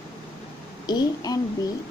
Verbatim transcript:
A and B